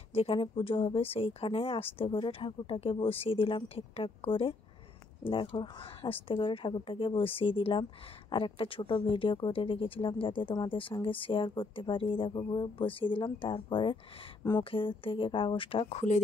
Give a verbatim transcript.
যেখানে পুজো হবে সেইখানে আস্তে করে ঠাকুরটাকে বসিয়ে দিলাম ঠিকঠাক করে। দেখো আস্তে করে ঠাকুরটাকে বসিয়ে দিলাম। আর একটা ছোট ভিডিও করে রেখেছিলাম যাতে তোমাদের সঙ্গে শেয়ার করতে পারি। দেখো বসিয়ে দিলাম, তারপরে মুখে থেকে কাগজটা খুলে